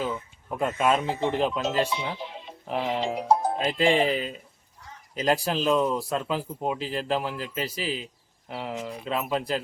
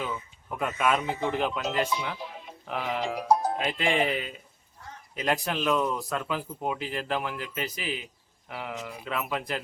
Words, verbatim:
ఒక కార్మికుడిగా పనిచేసిన అయితే ఎలక్షన్లో సర్పంచ్కు పోటీ చేద్దామని చెప్పేసి గ్రామ పంచాయతీ